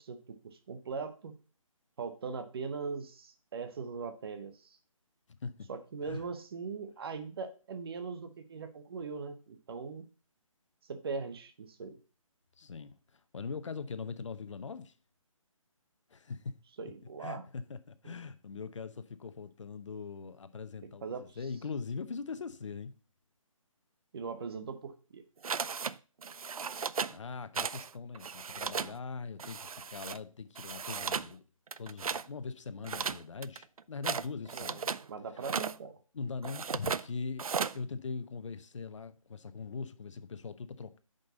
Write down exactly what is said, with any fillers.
cem do curso completo, faltando apenas essas matérias. Só que mesmo assim, ainda é menos do que quem já concluiu, né? Então, você perde isso aí. Sim. Mas no meu caso é o quê? noventa e nove vírgula nove? Sei lá. No meu caso só ficou faltando apresentar o T C C. Inclusive eu fiz o T C C, hein? E não apresentou por quê? Ah, aquela questão, né? Eu tenho que trabalhar, eu tenho que ficar lá, eu tenho que ir lá todos, uma vez por semana, na verdade. Na verdade, duas vezes por semana. Mas dá pra apresentar. Não dá não, porque eu tentei conversar lá, conversar com o Lúcio, conversei com o pessoal tudo pra trocar